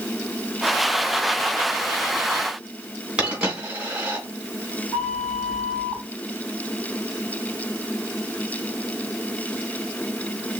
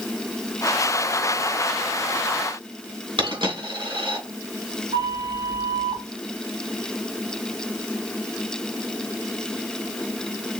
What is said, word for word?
(no speech)